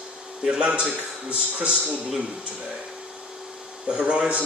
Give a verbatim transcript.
The Atlantic was crystal blue today. The horizon